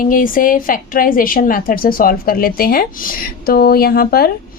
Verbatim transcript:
इसे factorisation method से solve कर लेते हैं। तो यहाँ पर